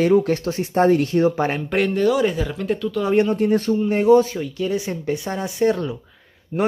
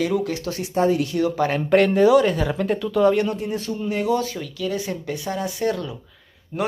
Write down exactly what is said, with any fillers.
Perú, que esto sí está dirigido para emprendedores. De repente tú todavía no tienes un negocio y quieres empezar a hacerlo. No